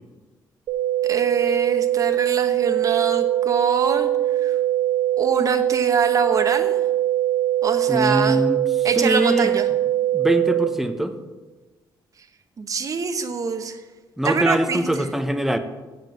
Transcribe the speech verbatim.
Eh, está relacionado con una actividad laboral, o sea, Mm, hecha en la montaña. sí, veinte por ciento. Jesús, No dame te una vayas con pista. cosas tan generales.